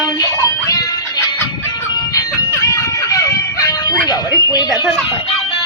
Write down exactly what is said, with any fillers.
পুরি বাবা রে, পুরি ব্যথা না পায়।